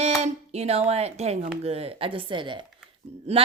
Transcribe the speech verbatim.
And you know what? Dang, I'm good. I just said that. Not